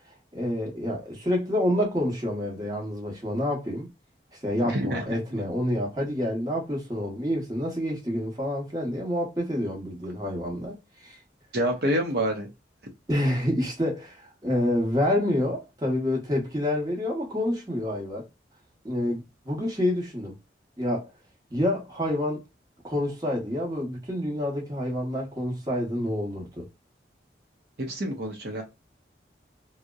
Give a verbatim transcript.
Ee, ya sürekli de onunla konuşuyorum evde yalnız başıma. Ne yapayım? İşte yapma, etme, onu yap. Hadi gel, ne yapıyorsun oğlum? İyi misin? Nasıl geçti günün falan filan diye muhabbet ediyorum bildiğin hayvanla. Cevap veriyor mu bari? İşte e, vermiyor. Tabii böyle tepkiler veriyor ama konuşmuyor hayvan. E, bugün şeyi düşündüm. Ya ya hayvan konuşsaydı ya böyle bütün dünyadaki hayvanlar konuşsaydı ne olurdu? Hepsi mi konuşacak ha?